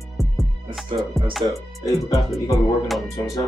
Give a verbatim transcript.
That's dope. That's dope. Hey, Pastor, you gonna be working on the twenty-seventh?